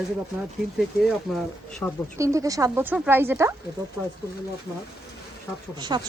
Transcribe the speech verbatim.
আপনার তিন থেকে আপনার সাত বছর তিন থেকে সাত বছর প্রাইস এটা এটা প্রাইস পড়বে আপনার সাতশো টাকা।